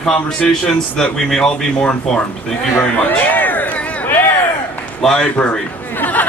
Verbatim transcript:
conversations so that we may all be more informed. Thank you very much. Where? Where? Library.